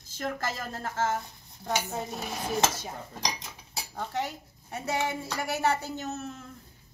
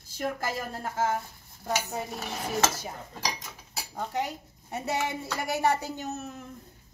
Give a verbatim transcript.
sure kayo na naka properly sealed siya. Okay? And then, ilagay natin yung